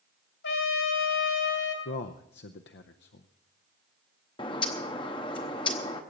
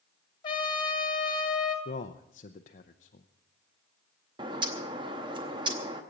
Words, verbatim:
"Go on," said the tattered soul.